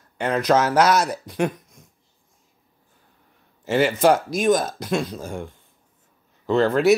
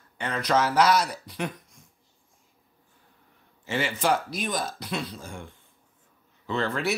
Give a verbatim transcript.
and are trying to hide it. And it fucked you up. Whoever it is.